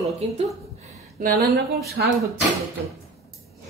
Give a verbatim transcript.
কিন্তু নানান রকম শাক হচ্ছে নতুন।